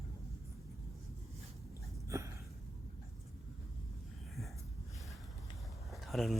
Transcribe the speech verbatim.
다른